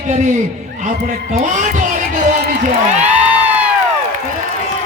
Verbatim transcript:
કરી આપણે કવાંટ વાળી કરવાની છે.